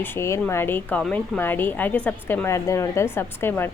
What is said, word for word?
share ಮಾಡಿ, comment ಮಾಡಿ, ಹಾಗೆ ಸಬ್ಸ್ಕ್ರೈಬ್ ಮಾಡದೆ ನೋಡಿದ್ರೆ ಸಬ್ಸ್ಕ್ರೈಬ್ ಮಾಡಿ